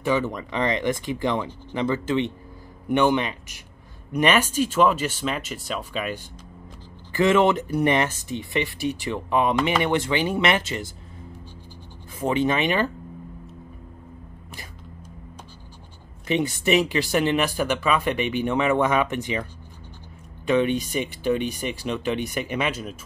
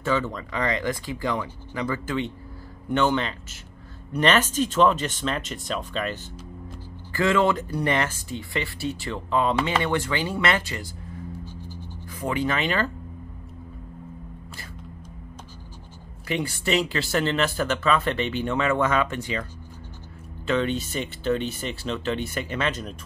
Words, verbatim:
third one. Alright, let's keep going. Number three, no match. Nasty twelve just smashed itself, guys. Good old Nasty fifty-two. Oh man, it was raining matches. forty-niner. Pink Stink, you're sending us to the profit, baby, no matter what happens here. thirty-six, thirty-six, no thirty-six. Imagine a